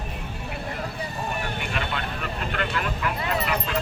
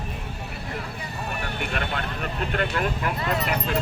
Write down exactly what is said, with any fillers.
पुत्र गौत